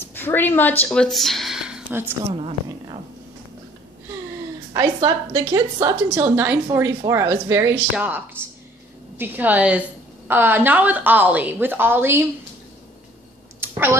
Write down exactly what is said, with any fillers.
Pretty much what's what's going on right now. I slept, the kids slept until nine forty-four. I was very shocked because, uh, not with Ollie. With Ollie, I